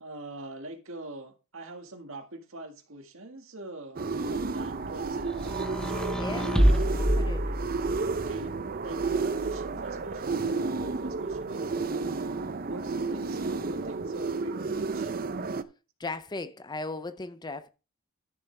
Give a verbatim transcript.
Uh, like uh, I have some rapid fires questions uh, and answers. Okay, go for it. Okay, like uh, question. First question. Uh, first question is uh, what certain simple things uh, pet peeves you? Traffic. I overthink traffic.